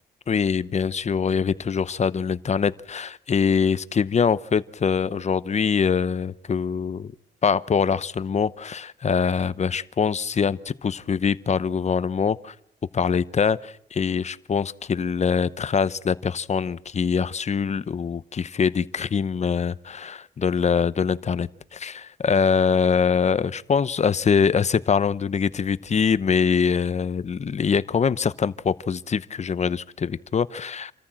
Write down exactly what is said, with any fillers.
Oui, bien sûr, il y avait toujours ça dans l'Internet. Et ce qui est bien, en fait, euh, aujourd'hui, euh, que par rapport à l'harcèlement, euh, ben, je pense que c'est un petit peu suivi par le gouvernement ou par l'État. Et je pense qu'il euh, trace la personne qui harcèle ou qui fait des crimes euh, dans la, dans l'Internet. Euh, je pense assez assez parlant de négativité, mais euh, il y a quand même certains points positifs que j'aimerais discuter avec toi.